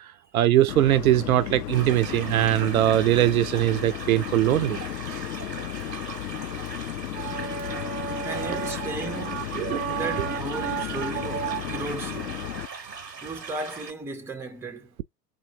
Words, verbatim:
Uh, usefulness is not like intimacy, and uh, realization is like painful lonely. And yet, staying in that role slowly erodes you. You start feeling disconnected,